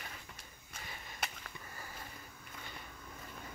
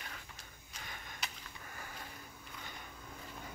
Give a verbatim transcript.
(no speech)